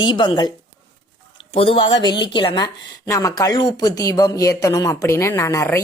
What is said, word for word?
தீபங்கள் பொதுவாக வெள்ளிக்கிழமை நாம கல் உப்பு தீபம் ஏற்றணும் அப்படின்னு நான் நிறைய